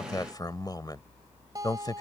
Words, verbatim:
that for a moment. Don't think